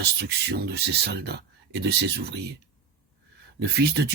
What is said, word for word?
instruction de ses soldats et de ses ouvriers. Le Fils de Dieu